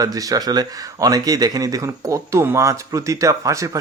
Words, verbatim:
দৃশ্য আসলে অনেকেই দেখেনি। দেখুন কত মাছ, প্রতিটা ফাঁসে ফাঁসে